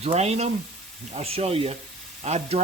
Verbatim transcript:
Drain them. I'll show you. I drain